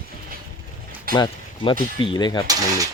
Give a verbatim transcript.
มามาทุกปีเลยครับมัน